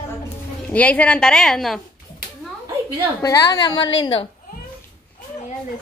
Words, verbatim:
¿Ya hicieron tareas, no? No. Ay, cuidado. Cuidado, mi amor lindo.